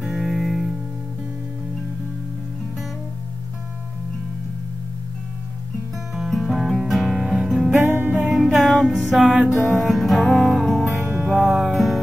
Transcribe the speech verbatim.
Bending down beside the glowing bar.